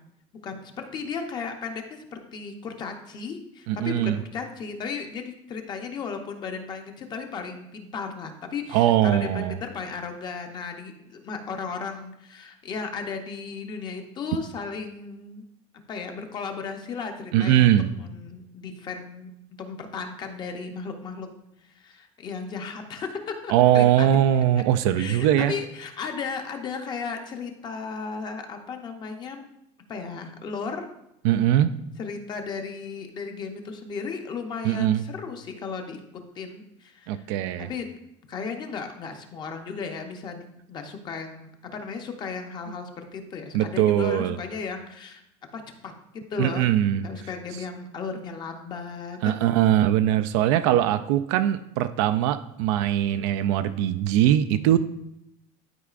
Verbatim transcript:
Bukan seperti dia kayak pendeknya seperti kurcaci, tapi bukan Mhm. kurcaci. Tapi dia ceritanya dia walaupun badan paling kecil tapi paling pintar lah. Tapi karena dia paling Oh. pintar paling arogan. Nah, di orang-orang yang ada di dunia itu saling apa ya berkolaborasi lah ceritanya untuk Mhm. men-defend, untuk mempertahankan dari makhluk-makhluk yang jahat ceritanya. Oh, oh seru juga ya. Tapi ada ada kayak cerita apa namanya apa ya lore Mhm. cerita dari dari game itu sendiri lumayan Mhm. seru sih kalau diikutin. Oke. Tapi kayaknya nggak nggak semua orang juga ya bisa nggak suka yang apa namanya suka yang hal-hal seperti itu ya. Ada juga orang Betul. sukanya yang apa cepat gitu loh. Mhm. Nggak suka game yang alurnya lambat. Heeh, bener. Soalnya kalau aku kan pertama main MMORPG itu